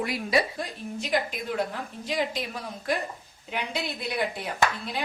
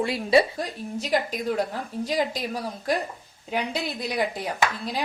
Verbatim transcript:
പുളി ഉണ്ട്. ഇഞ്ചി കട്ട് ചെയ്ത് തുടങ്ങാം. ഇഞ്ചി കട്ട് ചെയ്യുമ്പോൾ നമുക്ക് രണ്ട് രീതിയിൽ കട്ട് ചെയ്യാം. ഇങ്ങനെ